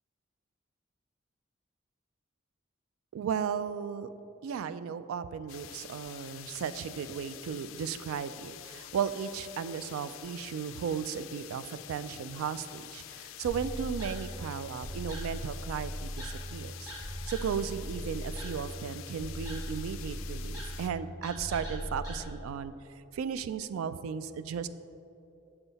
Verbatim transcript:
Well, yeah, you know, open loops are such a good way to describe it. While each unresolved issue holds a bit of attention hostage. So when too many pile up, you know, mental clarity disappears. So closing even a few of them can bring immediate relief. And I've started focusing on finishing small things just